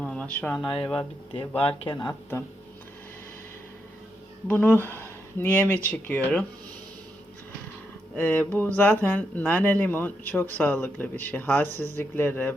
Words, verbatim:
Ama şu an ayva bitti. Varken attım. Bunu niye mi çekiyorum? Ee, bu zaten nane limon çok sağlıklı bir şey. Halsizliklere,